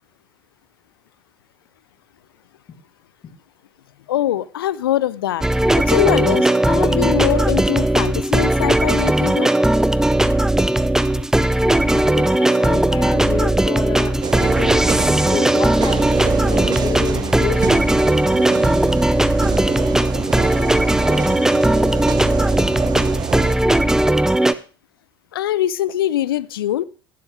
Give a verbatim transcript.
Oh, I've heard of that. What's it like? I have been more into fantasy and sci-fi lately. What kind of fantasy do you usually enjoy? I recently read Dune.